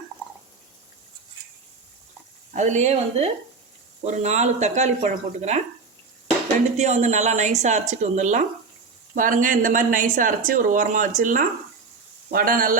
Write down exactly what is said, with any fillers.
அதுலேயே வந்து ஒரு நாலு தக்காளி பழம் போட்டுக்கிறேன். ரெண்டுத்தையும் வந்து நல்லா நைஸாக அரைச்சிட்டு வந்துடலாம். பாருங்கள், இந்த மாதிரி நைஸாக அரைச்சி ஒரு ஓரமாக வச்சிடலாம். வடை நல்லா